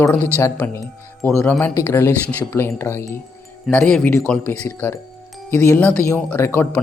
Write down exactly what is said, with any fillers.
தொடர்ந்து சேட் பண்ணி ஒரு ரொமான்டிக் ரிலேஷன்ஷிப்பில் என்டர் ஆகி நிறைய வீடியோ கால் பேசியிருக்காரு. இது எல்லாத்தையும் ரெக்கார்ட் பண்ணி